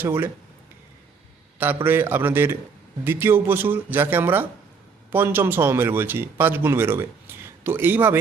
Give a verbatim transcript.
বলে। তারপরে আপনাদের দ্বিতীয় উপসুর, যাকে আমরা পঞ্চম সমমেল বলছি, পাঁচ গুণ বেরোবে। তো এইভাবে